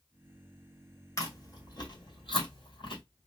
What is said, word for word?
(no speech)